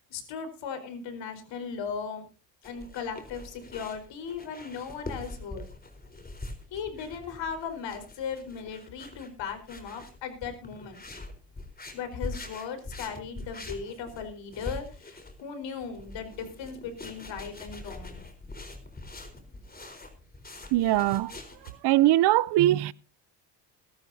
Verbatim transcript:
stood for international law and collective security when no one else would. He didn't have a massive military to back him up at that moment, but his words carried the weight of a leader who knew the difference between right and wrong. Yeah. And you know, we